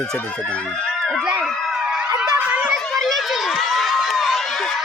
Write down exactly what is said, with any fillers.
Cerita-cerita.